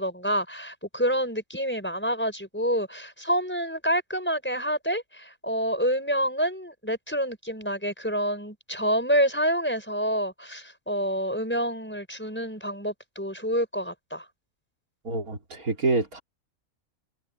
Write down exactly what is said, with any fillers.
던가 뭐 그런 느낌이 많아 가지고 선은 깔끔하게 하되 어 음영은 레트로 느낌 나게 그런 점을 사용해서 어 음영을 주는 방법도 좋을 것 같다. 어 되게